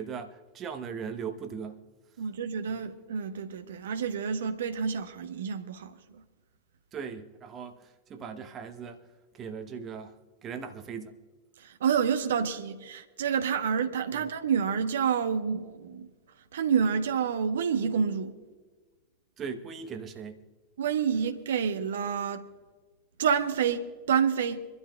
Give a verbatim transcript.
觉得这样的人留不得。我就觉得，呃，对对对，而且觉得说对他小孩影响不好，是吧？对，然后就把这孩子给了这个给了哪个妃子？哦呦，又是道题。这个他儿他他他女儿叫他女儿叫温宜公主。对，温宜给了谁？温宜给了专妃端妃。